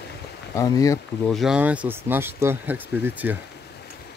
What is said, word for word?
А ние продължаваме с нашата експедиция.